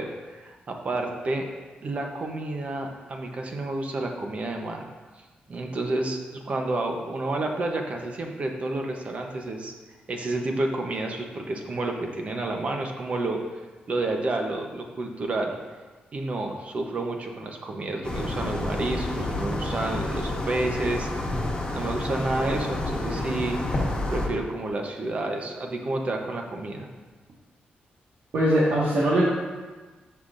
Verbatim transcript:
Aparte, la comida, a mí casi no me gusta la comida de mar. Entonces, cuando uno va a la playa, casi siempre en todos los restaurantes es, es ese tipo de comidas, pues porque es como lo que tienen a la mano, es como lo, lo de allá, lo, lo cultural. Y no, sufro mucho con las comidas, no me gustan los mariscos, no me gustan los peces, no me gusta nada de eso, entonces sí, prefiero como las ciudades. ¿A ti cómo te va con la comida? Pues eh, a usted no le